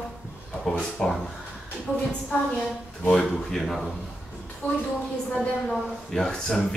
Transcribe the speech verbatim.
A powiedz Panie. I powiedz Panie. Twój duch jest nade mną. Twój duch jest nade mną. Ja chcę